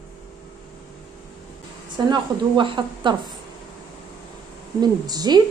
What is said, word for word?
سناخذ واحد الطرف من الدجاج